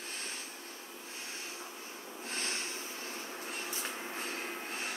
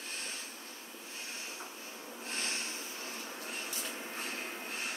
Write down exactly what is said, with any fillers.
(no speech)